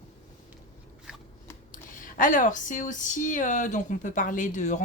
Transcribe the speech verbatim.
Alors, c'est aussi, euh, donc on peut parler de